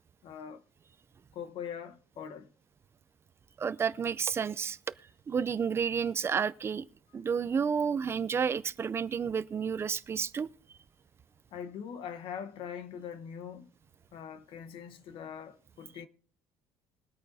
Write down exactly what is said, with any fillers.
uh, cocoa powder. Oh, that makes sense. Good ingredients are key. Do you enjoy experimenting with new recipes too? I do. I have trying to the new uh, cuisines to the putting